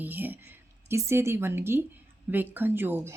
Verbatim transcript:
ਹੈ। ਕਿਸੇ ਦੀ ਵੰਨਗੀ ਵੇਖਣ ਯੋਗ ਹੈ।